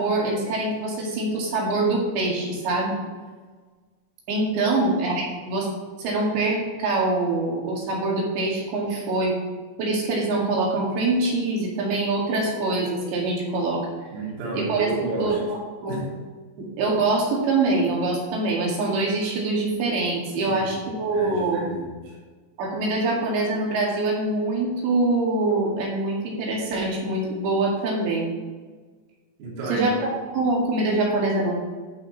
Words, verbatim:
Eles querem que você sinta o sabor do peixe, sabe? Então, é, você não perca o, o sabor do peixe com shoyu. Por isso que eles não colocam cream cheese e também outras coisas que a gente coloca. E, Então, por então tu gosta. exemplo, eu gosto também, eu gosto também, mas são dois estilos diferentes. E eu acho que É o, diferente. a comida japonesa no Brasil é muito, é muito interessante, muito boa também. Então, Você já aí, provou comida japonesa?